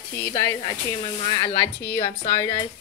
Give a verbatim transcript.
to you guys. I changed my mind. I lied to you. I'm sorry, guys.